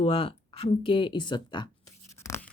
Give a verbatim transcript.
함께 있었다.